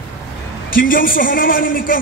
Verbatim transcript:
김경수 하나만 아닙니까?